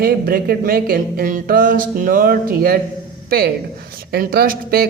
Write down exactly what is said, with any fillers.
bracket में कि interest not yet paid, interest पे